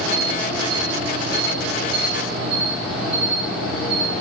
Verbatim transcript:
(no speech)